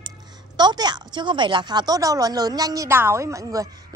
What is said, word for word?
tốt đấy ạ, chứ không phải là khá tốt đâu, nó lớn nhanh như đào ấy mọi người.